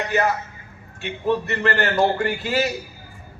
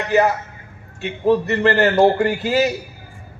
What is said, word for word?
किया कि कुछ दिन मैंने नौकरी की